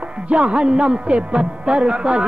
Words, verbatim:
जहन्नम से बदतर सही।